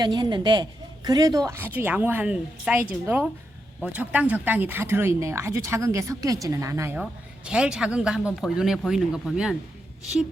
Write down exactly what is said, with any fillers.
했는데 그래도 아주 양호한 사이즈로 뭐 적당 적당히 다 들어있네요. 아주 작은 게 섞여 있지는 않아요. 제일 작은 거 한번 눈에 보이는 거 보면 십